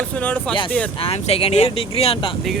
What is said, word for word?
first year I am second year degree అంట degree